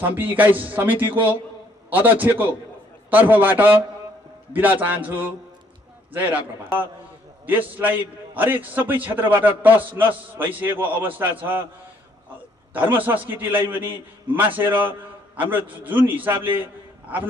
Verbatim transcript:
छम्पी इकाई समितिको अध्यक्षको तर्फबाट बिदा चाहन्छु। जय राप्रपा। देशलाई हरेक सबै क्षेत्रबाट टस नस भइसकेको अवस्था छ। धर्म संस्कृतिलाई पनि मासेर हाम्रो जुन हिसाबले आफ्नो